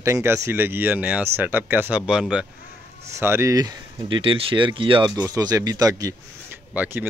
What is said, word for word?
Setting कैसी लगी है, नया सेटअप कैसा बन रहा है, सारी डिटेल शेयर किया आप दोस्तों से अभी तक की। बाकी